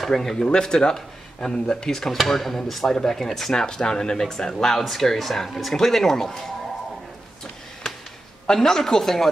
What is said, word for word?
ring here. You lift it up, and then that piece comes forward, and then to slide it back in, it snaps down, and it makes that loud, scary sound. But it's completely normal. Another cool thing about